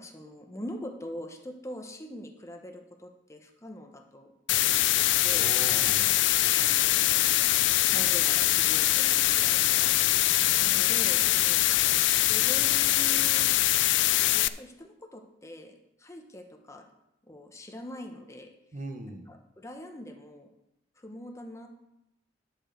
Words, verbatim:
その物事を人と真に比べることって不可能だと思っていて、なぜなら自分との違いから。なので、自分やっぱり人のことって背景とかを知らないので、うなんん。か羨んでも不毛だなっ